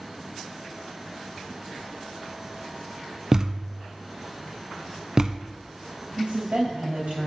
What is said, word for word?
This is Ben.